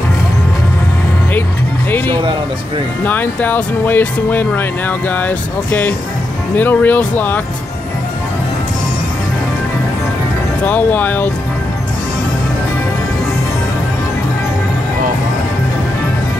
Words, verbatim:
Eight, eighty. Show that on the screen. nine thousand ways to win right now, guys. Okay, middle reel's locked. It's all wild.